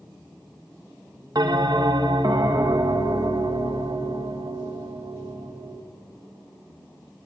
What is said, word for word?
(no speech)